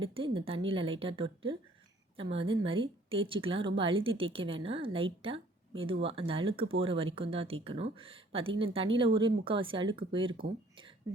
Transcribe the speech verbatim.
எடுத்து இந்த தண்ணியில் லைட்டாக தொட்டு நம்ம வந்து இந்த மாதிரி தேய்ச்சிக்கலாம். ரொம்ப அழுத்தி தேய்க்க வேணாம், லைட்டாக மெதுவாக அந்த அழுக்கு போகிற வரைக்கும் தான் தேய்க்கணும். பார்த்திங்கன்னா தண்ணியில் ஒரு முக்கால்வாசி அழுக்கு போயிருக்கும்.